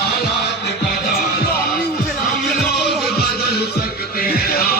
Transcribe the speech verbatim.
हम नहीं उठे, हम लोग बदल सकते हैं।